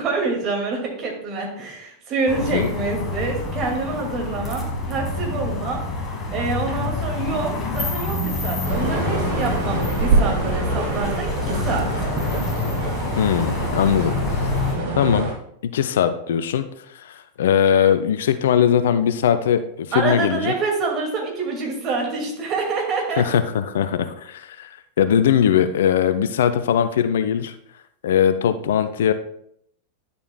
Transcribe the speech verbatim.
koymayacağım, merak etme. Suyunu çekmesi, kendimi hazırlamam, taksi bulmam, ee, ondan sonra yok, zaten yok bir saat. Onların hepsini yapmam bir saatten hesaplarda iki saat. Hmm, anladım. Tamam, iki saat diyorsun. Ee, yüksek ihtimalle zaten bir saate firma Arada da gelecek. nefes alırsam iki buçuk saat işte. Ya dediğim gibi e, bir saate falan firma gelir. E, toplantıya